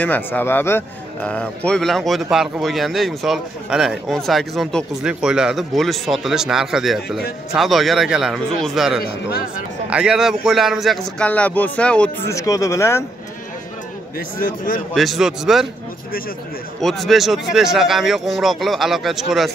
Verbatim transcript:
emas. Sababi qo'y bilan qo'yni farqi bo'lgandek, misol mana o'n sakkiz o'n to'qqizlik qo'ylarni bo'lish sotilish narxi deyaptilar. Savdogar akalarimiz o'zlaridan to'g'risi. Agarda bu qo'ylarimizga qiziqqanlar bo'lsa, o'ttiz uch kodi bilan besh yuz o'ttiz bir o'ttiz besh o'ttiz besh o'ttiz besh raqamiga qo'ng'iroq qilib aloqa chiqarasiz.